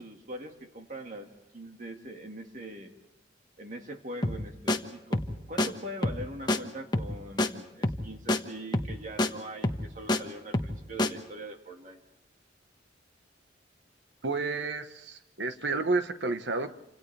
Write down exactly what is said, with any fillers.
usuarios que compran las skins de ese, en ese en ese juego en específico, ¿cuánto puede valer una cuenta con skins así que ya no hay, que solo salieron al principio de la historia de Fortnite? Pues estoy algo desactualizado